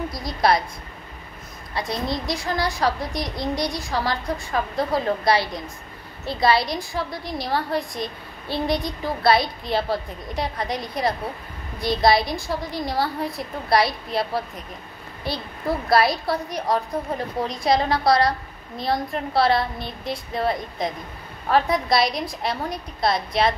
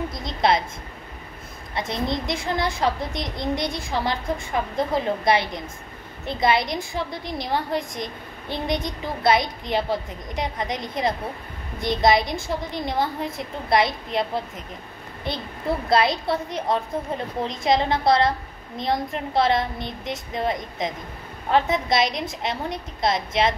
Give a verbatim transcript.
কী কী কাজ? আচ্ছা, এই নির্দেশনা শব্দটির ইংরেজি সমার্থক শব্দ হলো গাইডেন্স। এই গাইডেন্স শব্দটি নেওয়া হয়েছে ইংরেজি টু গাইড ক্রিয়াপদ থেকে। এটা খাতায় লিখে রাখো যে গাইডেন্স শব্দটি নেওয়া হয়েছে টু গাইড ক্রিয়াপদ থেকে। এই টু গাইড কথাটির অর্থ হলো পরিচালনা করা, নিয়ন্ত্রণ করা, নির্দেশ দেওয়া ইত্যাদি। অর্থাৎ গাইডেন্স এমন একটি কাজ যা